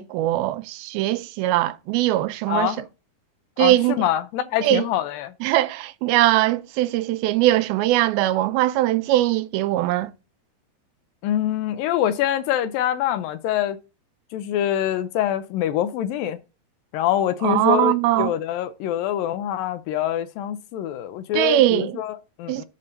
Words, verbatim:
国学习了，你有什么啊是？啊，对你是吗？那还挺对，好的耶。你要谢谢谢谢，你有什么样的文化上的建议给我吗？嗯，因为我现在在加拿大嘛，在就是在美国附近，然后我听说有哦，的有的文化比较相似，我觉得比如对，说，嗯就是嗯。